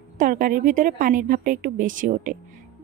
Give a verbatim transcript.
তরকারির ভিতরে পানির ভাবটা একটু বেশি ওঠে।